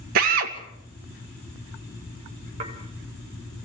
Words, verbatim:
(no speech)